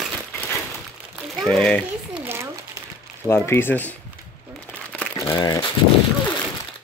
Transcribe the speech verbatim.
Okay. A lot of pieces? All right.